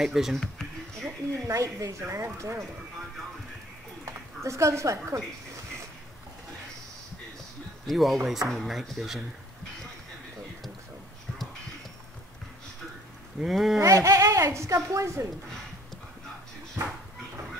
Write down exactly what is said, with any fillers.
Night vision. I don't need night vision. I have gamma. Let's go this way. Come on. You always need night vision. I don't think so. Mm. Hey, hey, hey! I just got poisoned.